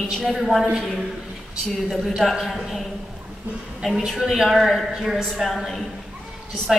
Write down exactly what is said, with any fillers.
Each and every one of you to the Blue Dot campaign, and we truly are here as family, despite